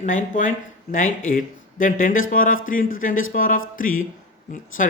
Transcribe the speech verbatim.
nine point nine eight. Then ten raised power of three into ten raised power of three, sorry,